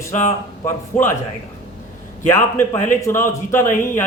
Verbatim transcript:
दूसरा पर फोड़ा जाएगा कि आपने पहले चुनाव जीता नहीं या